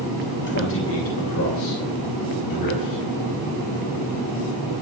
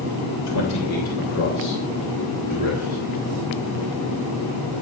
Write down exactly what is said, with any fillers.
twenty-eight across the rift.